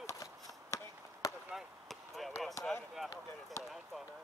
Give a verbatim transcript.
Nine. Yeah, we have seven. Yeah. Okay, nine.